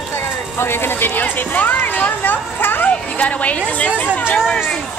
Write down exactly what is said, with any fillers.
Oh, you're gonna videotape it? Lauren, you want milk cow? You gotta wait and listen to your words.